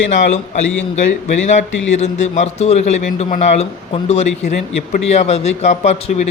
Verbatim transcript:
நாளும் அழியுங்கள். வெளிநாட்டில் இருந்து மருத்துவர்களை வேண்டுமானாலும் கொண்டு வருகிறேன், எப்படியாவது காப்பாற்றிவிடு